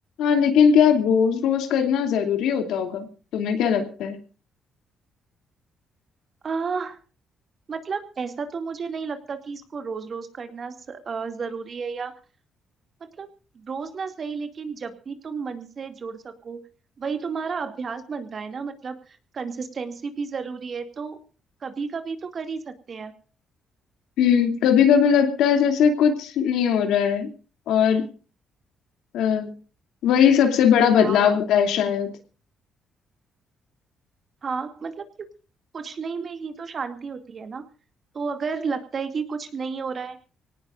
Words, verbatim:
हाँ, लेकिन क्या रोज रोज करना जरूरी होता होगा? तुम्हें क्या लगता है? आ, मतलब ऐसा तो मुझे नहीं लगता कि इसको रोज रोज करना स- अ, जरूरी है, या मतलब रोज ना सही, लेकिन जब भी तुम मन से जुड़ सको वही तुम्हारा अभ्यास बनता है ना। मतलब कंसिस्टेंसी भी जरूरी है, तो कभी कभी तो कर ही सकते हैं। हम्म कभी कभी लगता है जैसे कुछ नहीं हो रहा है, और अ, वही सबसे बड़ा बदलाव हाँ। होता है शायद। हाँ मतलब कि कुछ नहीं में ही तो शांति होती है ना। तो अगर लगता है कि कुछ नहीं हो रहा है